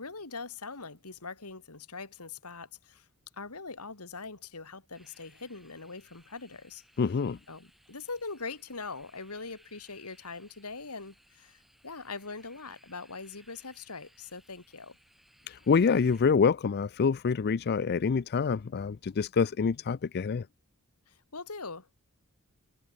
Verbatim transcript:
Really does sound like these markings and stripes and spots are really all designed to help them stay hidden and away from predators. Hmm. Um, this has been great to know. I really appreciate your time today. And yeah, I've learned a lot about why zebras have stripes. So thank you. Well, yeah, you're very welcome. Uh, feel free to reach out at any time um, to discuss any topic at hand. Will do.